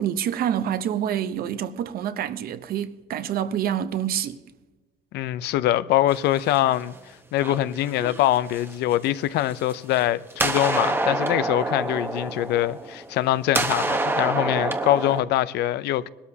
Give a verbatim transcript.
你去看的话，就会有一种不同的感觉，可以感受到不一样的东西。嗯，是的，包括说像那部很经典的《霸王别姬》，我第一次看的时候是在初中嘛，但是那个时候看就已经觉得相当震撼了。但是后面高中和大学又